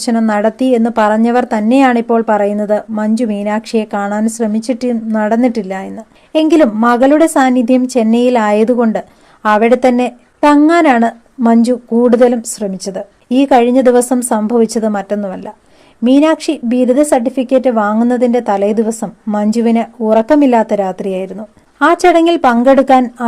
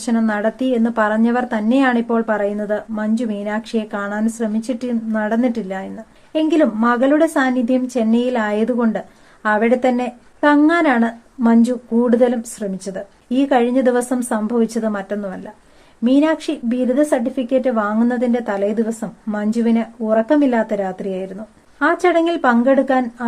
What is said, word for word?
ദർശനം നടത്തി എന്ന് പറഞ്ഞവർ തന്നെയാണിപ്പോൾ പറയുന്നത് മഞ്ജു മീനാക്ഷിയെ കാണാൻ ശ്രമിച്ചിട്ട് നടന്നിട്ടില്ല എന്ന്. എങ്കിലും മകളുടെ സാന്നിധ്യം ചെന്നൈയിലായതുകൊണ്ട് അവിടെ തന്നെ തങ്ങാനാണ് മഞ്ജു കൂടുതലും ശ്രമിച്ചത്. ഈ കഴിഞ്ഞ ദിവസം സംഭവിച്ചത് മറ്റൊന്നുമല്ല. മീനാക്ഷി ബിരുദ സർട്ടിഫിക്കറ്റ് വാങ്ങുന്നതിന്റെ തലേദിവസം മഞ്ജുവിന് ഉറക്കമില്ലാത്ത രാത്രിയായിരുന്നു. ആ ചടങ്ങിൽ പങ്കെടുക്കാൻ